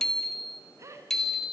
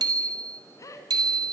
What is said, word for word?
(no speech)